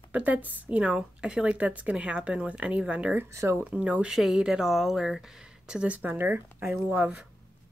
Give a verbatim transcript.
But that's, you know, I feel like that's going to happen with any vendor, so no shade at all or to this vendor. I love